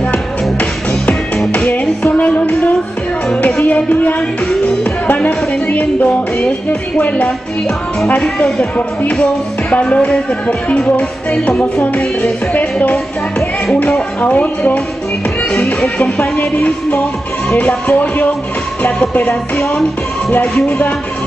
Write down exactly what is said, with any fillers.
Bien, son alumnos que día a día van aprendiendo en esta escuela hábitos deportivos, valores deportivos, como son el respeto uno a otro, ¿sí? El compañerismo, el apoyo, la cooperación, la ayuda.